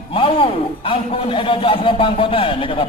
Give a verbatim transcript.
mau angkun edaja asal pangkotan, kata